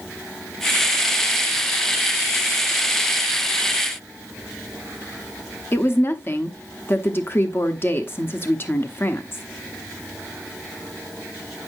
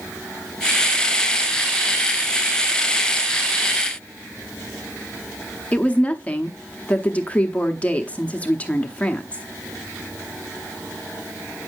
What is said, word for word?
It was nothing that the decree bore date since his return to France.